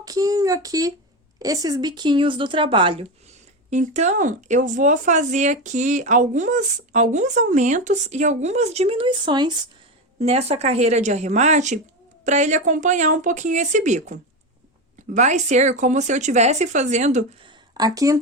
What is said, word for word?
pouquinho aqui esses biquinhos do trabalho. Então, eu vou fazer aqui algumas, alguns aumentos e algumas diminuições nessa carreira de arremate para ele acompanhar um pouquinho esse bico. Vai ser como se eu estivesse fazendo a quinta